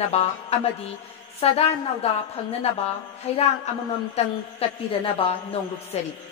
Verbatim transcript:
ꯅꯕ ꯑꯃꯗꯤ ꯁꯗꯥ ꯅꯧꯗꯥ ꯐꯪꯅꯅꯕ ꯍꯩꯔꯥꯡ ꯑꯃꯃꯝꯇꯪ ꯀꯠꯄꯤꯗꯅꯕ ꯅꯣꯡꯂꯨꯛꯆꯔꯤ꯫